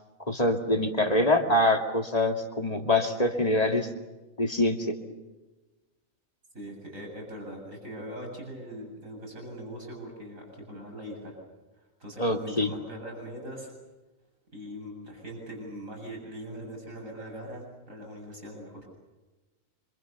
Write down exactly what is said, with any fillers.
cosas de mi carrera a cosas como básicas generales de ciencia. Sí, es que es, es verdad. Es que acá en Chile la educación es un negocio porque hay que pagar la hija. Entonces, como Ok, mientras más caras metas y la gente más lle- le llame la atención una carrera cara, para la universidad mejor.